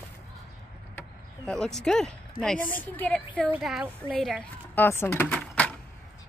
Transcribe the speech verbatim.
That looks good. Nice. And then we can get it filled out later. Awesome.